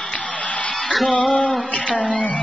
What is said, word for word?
ขอแค่